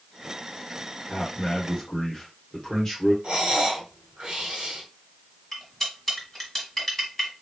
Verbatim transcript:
Half mad with grief, the prince ripped